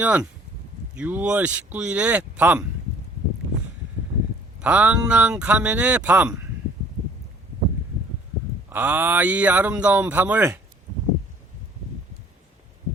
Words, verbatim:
유월 십구일의 밤, 박랑카멘의 밤. 아, 이 아름다운 밤을